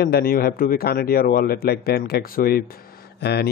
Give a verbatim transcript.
and then you have to be connect your wallet like PancakeSwift and